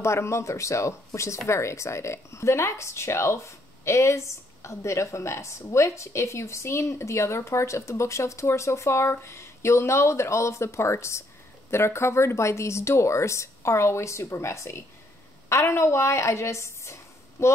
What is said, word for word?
about a month or so, which is very exciting. The next shelf is a bit of a mess, which if you've seen the other parts of the bookshelf tour so far, you'll know that all of the parts that are covered by these doors are always super messy. I don't know why, I just, well,